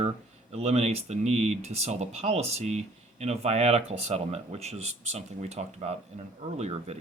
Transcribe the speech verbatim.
eliminates the need to sell the policy in a viatical settlement, which is something we talked about in an earlier video.